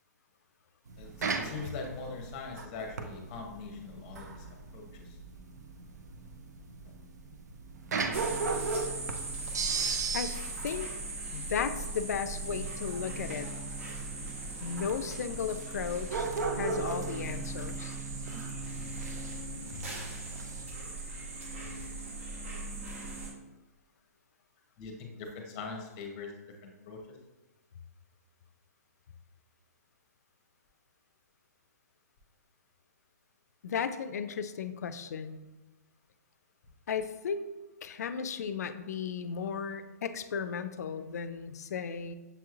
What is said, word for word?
It's, it seems like modern science is actually a combination of all of these approaches. I think that's the best way to look at it. No single approach has all the answers. Do you think different science favors different approaches? That's an interesting question. I think chemistry might be more experimental than, say,